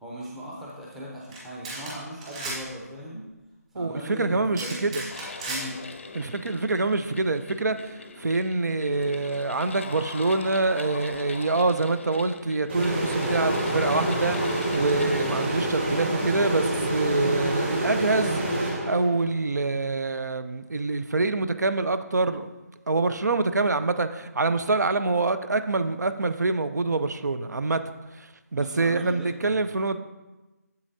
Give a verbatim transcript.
هو مش مؤخر تاخيرات عشان حاجه، هو ما عندوش حد بره فاهم. والفكره كمان مش في كده، الفكره الفكره كمان مش في كده، الفكره في ان عندك برشلونه اه زي ما انت قلت يا طول الموسم بتاعك فرقه واحده وما عندوش ترتيبات وكده، بس الاجهز او الفريق المتكامل اكتر هو برشلونه متكامل عامه على مستوى العالم، هو اكمل اكمل فريق موجود هو برشلونه عامه، بس احنا بنتكلم في نقطه